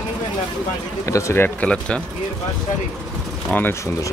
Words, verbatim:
এটা হচ্ছে রেড কালারটা, অনেক সুন্দর।